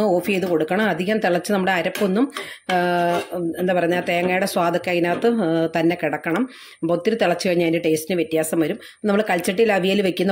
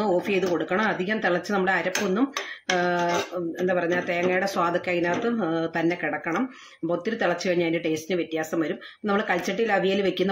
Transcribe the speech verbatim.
Of ചെയ്ത് കൊടുക്കണം. അധികം തിളച്ച് നമ്മുടെ അരപ്പൊന്നും എന്താ പറയുക തേങ്ങയുടെ സ്വാദൊക്കെ അതിനകത്ത് തന്നെ കിടക്കണം. അപ്പോൾ ഒത്തിരി തിളച്ച് കഴിഞ്ഞാൽ അതിൻ്റെ ടേസ്റ്റിന് വ്യത്യാസം വരും. നമ്മൾ കൽച്ചട്ടിയിൽ അവിയൽ വെക്കുന്ന